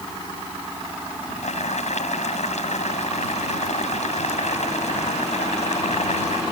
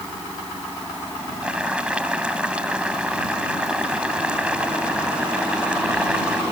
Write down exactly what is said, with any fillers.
(no speech)